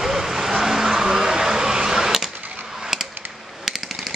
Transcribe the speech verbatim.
(no speech)